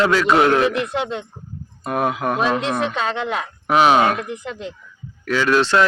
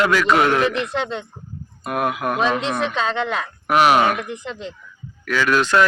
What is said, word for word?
ಬೇಕು ಎರಡು ದಿವಸ ಬೇಕು ಒಂದ್ ದಿವಸಕ್ಕೆ ಆಗಲ್ಲ ಎರಡು ದಿವಸ ಬೇಕು ಎರಡು ದಿವಸ